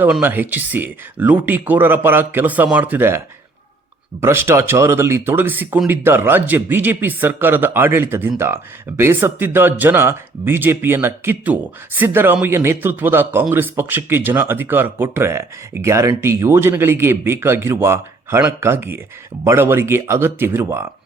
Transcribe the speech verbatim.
ಹೆಚ್ಚಿಸಿ ಲೂಟಿಕೋರರ ಪರ ಕೆಲಸ ಮಾಡ್ತಿದೆ. ಭ್ರಷ್ಟಾಚಾರದಲ್ಲಿ ತೊಡಗಿಸಿಕೊಂಡಿದ್ದ ರಾಜ್ಯ ಬಿಜೆಪಿ ಸರ್ಕಾರದ ಆಡಳಿತದಿಂದ ಬೇಸತ್ತಿದ್ದ ಜನ ಬಿಜೆಪಿಯನ್ನ ಕಿತ್ತು ಸಿದ್ದರಾಮಯ್ಯ ನೇತೃತ್ವದ ಕಾಂಗ್ರೆಸ್ ಪಕ್ಷಕ್ಕೆ ಜನ ಅಧಿಕಾರ ಕೊಟ್ಟರೆ ಗ್ಯಾರಂಟಿ ಯೋಜನೆಗಳಿಗೆ ಬೇಕಾಗಿರುವ ಹಣಕ್ಕಾಗಿ ಬಡವರಿಗೆ ಅಗತ್ಯವಿರುವ